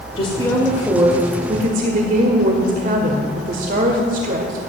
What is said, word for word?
Just beyond the fort, we could see the game warden's cabin, the stars and stripes